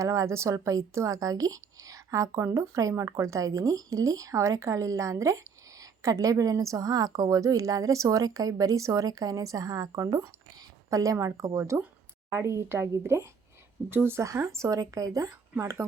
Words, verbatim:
ಅಲ್ವ ಅದು ಸ್ವಲ್ಪ ಇತ್ತು, ಹಾಗಾಗಿ ಹಾಕ್ಕೊಂಡು ಫ್ರೈ ಮಾಡ್ಕೊಳ್ತಾ ಇದ್ದೀನಿ. ಇಲ್ಲಿ ಅವರೆಕಾಳಿಲ್ಲ ಅಂದರೆ ಕಡಲೆಬೇಳೆನೂ ಸಹ ಹಾಕ್ಕೋಬೋದು, ಇಲ್ಲಾಂದರೆ ಸೋರೆಕಾಯಿ ಬರೀ ಸೋರೆಕಾಯಿನೇ ಸಹ ಹಾಕ್ಕೊಂಡು ಪಲ್ಯ ಮಾಡ್ಕೋಬೋದು. ಬಾಡಿ ಹೀಟಾಗಿದ್ದರೆ ಜ್ಯೂಸ್ ಸಹ ಸೋರೆಕಾಯ್ದು ಮಾಡ್ಕೊಂಡು